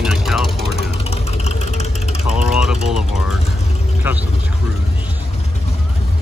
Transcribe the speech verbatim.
in California, Colorado Boulevard, Customs Cruise.